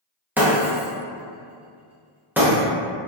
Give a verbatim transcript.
(no speech)